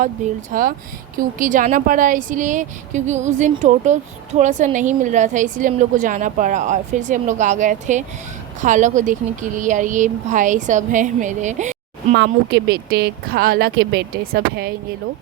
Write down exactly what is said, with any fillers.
बहुत भीड़ था क्योंकि जाना पड़ा इसीलिए, क्योंकि उस दिन टोटो थोड़ा सा नहीं मिल रहा था, इसीलिए हम लोग को जाना पड़ा और फिर से हम लोग आ गए थे खाला को देखने के लिए। यार ये भाई सब हैं मेरे मामू के बेटे, खाला के बेटे सब हैं ये लोग।